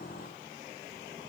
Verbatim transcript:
(no speech)